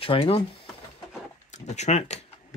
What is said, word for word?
train on the track.